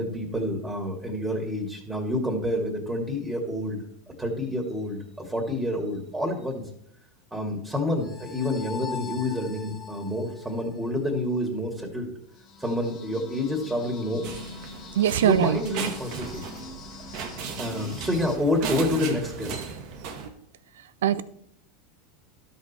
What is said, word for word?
people uh, in your age. Now you compare with a twenty year old, a thirty year old, a forty year old, all at once. Um, someone even younger than you is earning uh, more, someone older than you is more settled, someone your age is traveling more. Yes, you're your right. Mind will be conscious. Um, so yeah, over, over to the next guest. Uh,